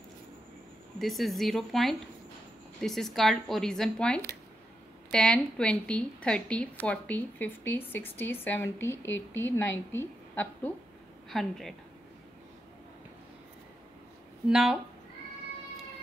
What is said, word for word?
this is zero point, this is called origin point. ten, twenty, thirty, forty, fifty, sixty, seventy, eighty, ninety up to one hundred. Now